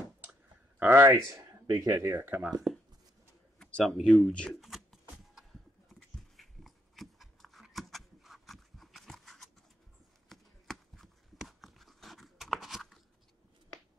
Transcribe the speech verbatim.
All right, big hit here. Come on. Something huge.